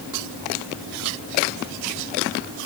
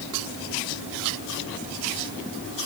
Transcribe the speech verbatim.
(no speech)